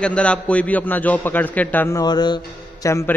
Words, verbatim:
के अंदर आप कोई भी अपना जॉब पकड़ के टर्न और चैंपर